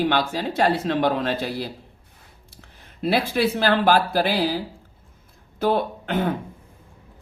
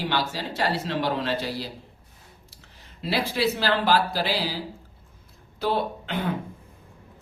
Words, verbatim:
Marks यानी चालीस number होना चाहिए। नेक्स्ट इसमें हम बात करें तो